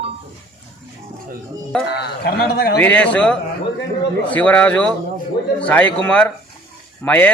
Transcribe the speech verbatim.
వీరేశు, Shivaraju, Sai Kumar, Mahesh.